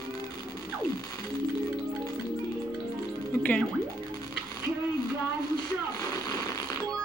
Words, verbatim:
Okay.